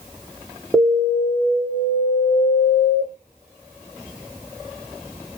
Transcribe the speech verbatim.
(no speech)